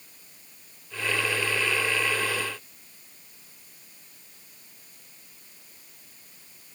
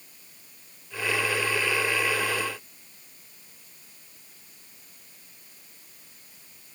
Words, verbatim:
(no speech)